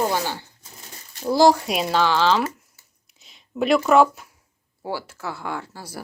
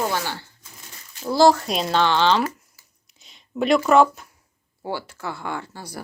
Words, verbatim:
лохина, блюкроп. От така гарна зелена.